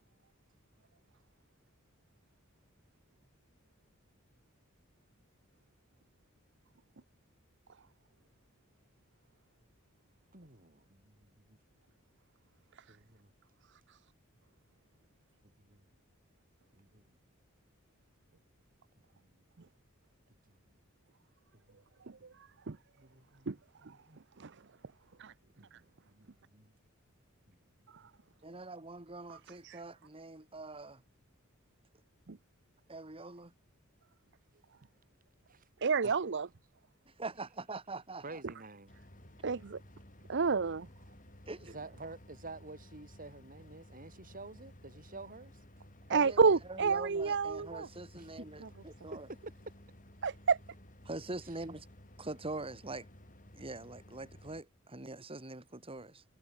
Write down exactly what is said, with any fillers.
And I that one girl on TikTok named uh Areola. Areola. Crazy name. Ugh. Is that her? Is that what she said her name is? And she shows it? Does she show hers? Hey, ooh, Areola. And her sister name is Clitoris. Her sister name is Clitoris. Like, yeah, like like the click. Her sister name is Clitoris.